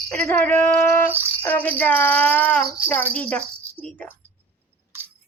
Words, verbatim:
এটা ধরো, আমাকে দাও দাও দি দাও দি দাও।